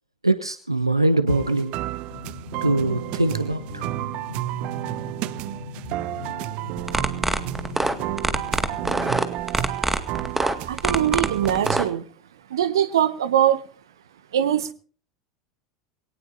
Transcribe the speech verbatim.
It's mind boggling to think about. I can only imagine. Did they talk about any